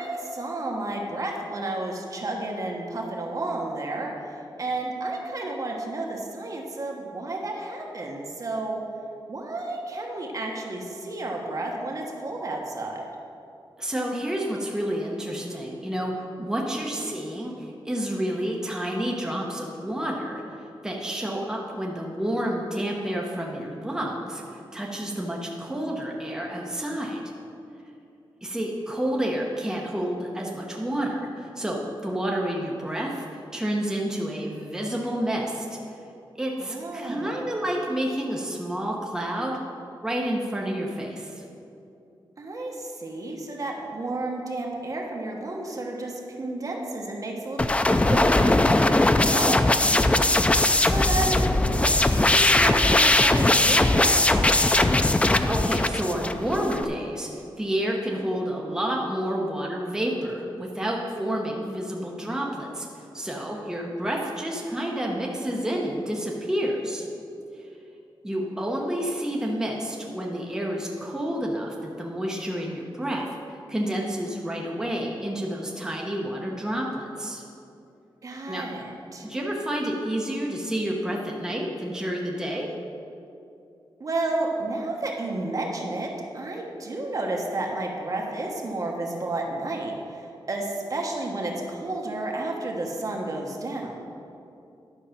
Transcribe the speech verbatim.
I saw my breath when I was chugging and puffing along there, and I kind of wanted to know the science of why that happens. So, why can't we actually see our breath when it's cold outside? So here's what's really interesting. You know, what you're seeing is really tiny drops of water that show up when the warm, damp air from your lungs touches the much colder air outside. You see, cold air can't hold as much water, so the water in your breath turns into a visible mist. It's kind of like making a small cloud right in front of your face. I see. So that warm, damp air from your lungs sort of just condenses and makes a little... Okay, so on warmer days, the air can hold a lot more water vapor without forming visible droplets, so your breath just kind of mixes in and disappears. You only see the mist when the air is cold enough that the moisture in your breath condenses right away into those tiny water droplets. Got now, it. Did you ever find it easier to see your breath at night than during the day? Well, now that you mention it, I do notice that my breath is more visible at night, especially when it's colder after the sun goes down.